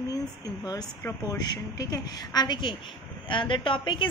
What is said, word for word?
Means inverse proportion. ठीक है, अब देखिए द टॉपिक इज